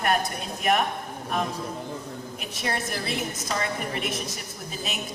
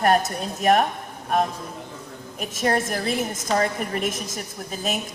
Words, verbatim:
to India. Um, it shares a really historical relationships with the link